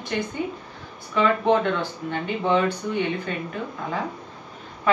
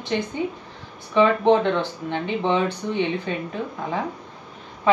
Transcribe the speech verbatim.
వచ్చేసి skirt border వస్తుందండి, birds, elephant అలా.